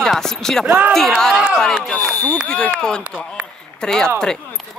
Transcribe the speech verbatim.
si gira, può tirare, pareggia subito il conto tre a tre.